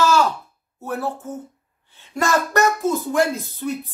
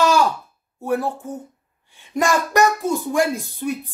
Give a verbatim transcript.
Oh, we no cool. Na pekus when is sweet.